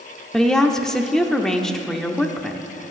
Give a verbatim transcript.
But he asks if you have arranged for your workmen.